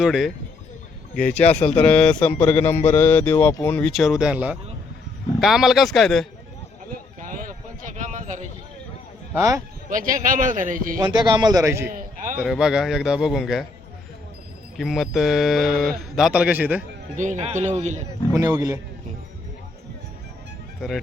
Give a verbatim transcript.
जोडे घ्यायचे असेल तर संपर्क नंबर देऊ आपण, विचारू त्यांना. कामाला कसं काय ते हा कोणत्या कामाला धरायची कोणत्या कामाला धरायची तर बघा एकदा बघून घ्या. किंमत दाताला कशी आहे पुणे गेले तर